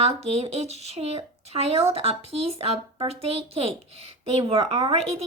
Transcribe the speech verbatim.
gave each child a piece of birthday cake. They were all eating